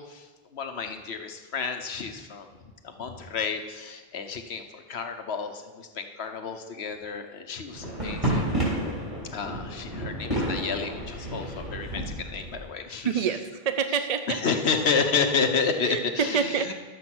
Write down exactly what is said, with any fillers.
one of my dearest friends. She's from uh, Monterrey, and she came for carnivals, and we spent carnivals together, and she was amazing. Uh, she, her name is Nayeli, which is also a very Mexican name, by the way. Yes.